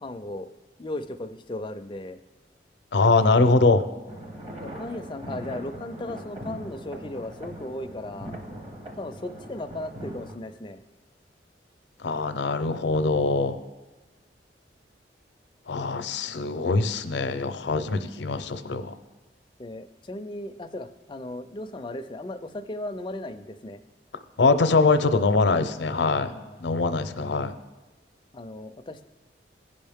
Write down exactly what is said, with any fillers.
パンを用意しておく必要があるんで、ああ、なるほど。パン屋さん、あ、じゃあ、ロカンタがそのパンの消費量がすごく多いから、多分そっちで賄ってるかもしれないですね。ああ、なるほど。ああ、すごいっすね。いや、初めて聞きました、それは。で、ちなみに、あ、そうか、あの、りょうさんはあれですね、あんまりお酒は飲まれないんですね。あ、私はあまりちょっと飲まないですね。はい。飲まないですか、はあの、私